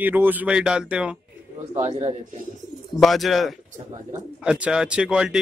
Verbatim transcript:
रोज वही डालते हो? रोज बाजरा देते हैं। बाजरा? अच्छा बाजरा। अच्छा, अच्छी क्वालिटी